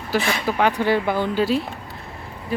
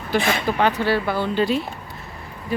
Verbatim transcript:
শক্ত শক্ত পাথরের বাউন্ডারি।